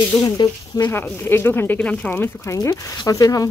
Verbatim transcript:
एक दो घंटे में एक दो घंटे के लिए हम छाँव में सुखाएंगे और फिर हम